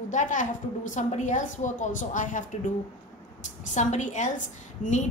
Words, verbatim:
that I have to do, somebody else work also I have to do, somebody else need